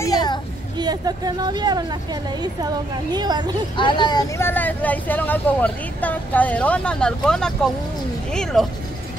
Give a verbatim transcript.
Y, y esto que no vieron, las que le hice a don Aníbal. A la de Aníbal le, le hicieron algo gordita, caderona, nalgona con un hilo.